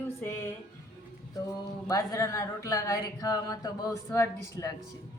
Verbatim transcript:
છે તો બાજરાના રોટલા હારે ખાવામાં તો બહુ સ્વાદિષ્ટ લાગશે।